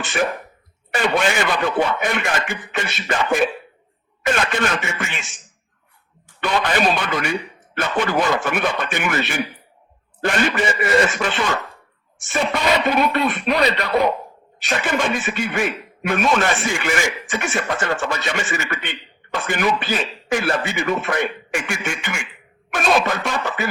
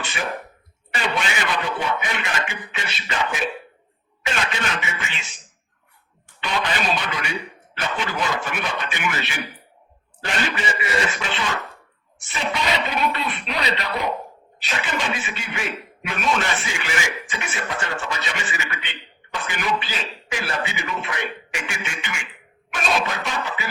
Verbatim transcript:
Elle voyait, elle va faire quoi? Elle regarde quel chiffre d'affaires. Elle a quelle entreprise? Donc, à un moment donné, la Côte d'Ivoire, ça nous appartient, nous les jeunes. La libre expression, c'est pareil pour nous tous. Nous, on est d'accord. Chacun va dire ce qu'il veut. Mais nous, on a assez éclairé. Ce qui s'est passé là, ça ne va jamais se répéter. Parce que nos biens et la vie de nos frères étaient détruits. Mais nous, on ne parle pas parce que